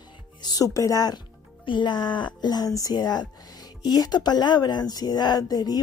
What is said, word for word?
superar la, la ansiedad. Y esta palabra ansiedad deriva